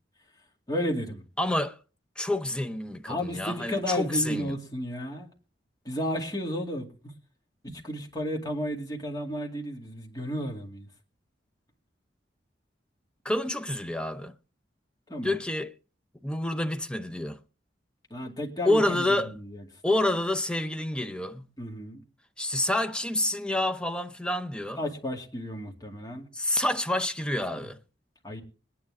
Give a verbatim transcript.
Öyle derim. Ama çok zengin bir kadın Abi ya. istediği Hani kadar çok zengin zengin. olsun ya. Biz aşığız oğlum. Üç kuruş paraya tamah edecek adamlar değiliz biz. Biz gönül adamıyız. Kadın çok üzülüyor abi. Diyor Tamam. ki bu burada bitmedi diyor. Daha tekrar O mı arada da karşılaşacaksın? o arada da sevgilin geliyor. Hı hı. İşte sen kimsin ya falan filan diyor. Saç baş giriyor muhtemelen. Saç baş giriyor abi. Ay